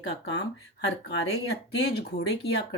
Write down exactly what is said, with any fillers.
का काम हर कार्य या तेज घोड़े की या